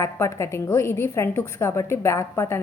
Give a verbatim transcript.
Back part cutting. ఇది front hooks కాబట్టి back part